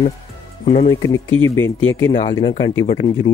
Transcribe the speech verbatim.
ਉਹਨਾਂ ਨੂੰ ਇੱਕ ਨਿੱਕੀ ਜਿਹੀ ਬੇਨਤੀ ਹੈ ਕਿ ਨਾਲ ਦੀ ਨਾਲ ਘੰਟੀ ਬਟਨ ਜ਼ਰੂਰ